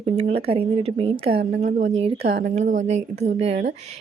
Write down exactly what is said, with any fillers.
കുഞ്ഞുങ്ങൾ കരയുന്നതിനൊരു മെയിൻ കാരണങ്ങളെന്ന് പറഞ്ഞാൽ ഏഴ് കാരണങ്ങളെന്ന് പറഞ്ഞാൽ ഇത് തന്നെയാണ്.